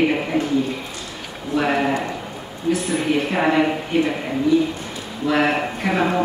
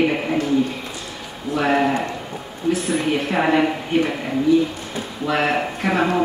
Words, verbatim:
أمين، ومصر هي فعلا هبة أمين، وكما هو